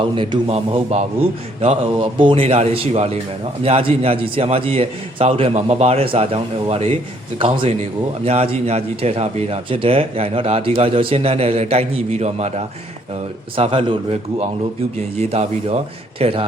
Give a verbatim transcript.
ဦးနဲ့တူမှာမဟုတ်ပါဘူးเนาะဟိုအပိုးနေတာတွေရှိပါလိမ့်မယ်เนาะအများကြီးအများကြီးဆီယမကြီးရဲ့စာအုပ်ထဲမှာမပါတဲ့စာကြောင်းဟိုဟာတွေခေါင်းစဉ်တွေကိုအများကြီးအများကြီးထည့်ထားပေးတာဖြစ်တဲ့ရိုင်เนาะဒါအဓိကကျော်ရှင်းတန်းနဲ့တိုက်ညှိပြီးတော့မှဒါစာဖတ်လို့လွယ်ကူအောင်လို့ပြုပြင်ရေးသားပြီးတော့ထည့်ထား